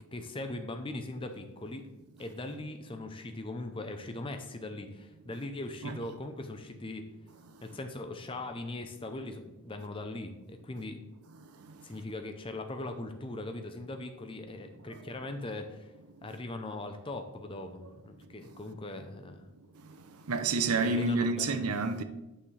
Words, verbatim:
che segue i bambini sin da piccoli, e da lì sono usciti comunque, è uscito Messi da lì, da lì è uscito, comunque sono usciti, nel senso Xavi, Iniesta, quelli vengono da lì, e quindi significa che c'è la, proprio la cultura, capito, sin da piccoli, e chiaramente arrivano al top dopo, perché comunque... Beh sì, se hai i migliori insegnanti.